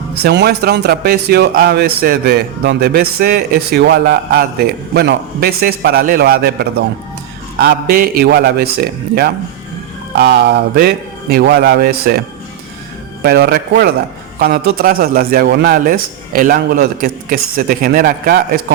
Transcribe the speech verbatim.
Se muestra un trapecio A B C D, donde B C es igual a A D. Bueno, B C es paralelo a A D, perdón. A B igual a B C, ¿ya? A B igual a B C. Pero recuerda, cuando tú trazas las diagonales, el ángulo que, que se te genera acá es